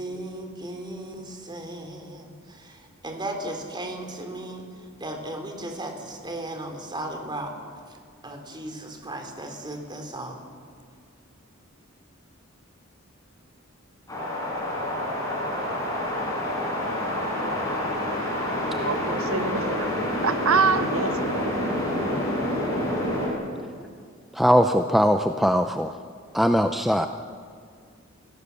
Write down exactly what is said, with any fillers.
Sinking sand. And that just came to me, that, and we just had to stand on the solid rock of Jesus Christ. That's it, that's all. Powerful, powerful, powerful. I'm outside.